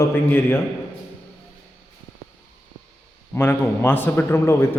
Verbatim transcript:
developing area మనకు master బెడ్రూమ్లో with